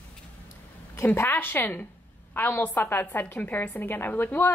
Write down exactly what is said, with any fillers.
Compassion. I almost thought that said comparison again. I was like, what?